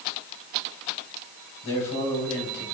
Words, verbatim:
They're full empty.